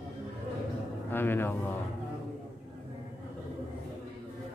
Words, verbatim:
Amin ya Allah.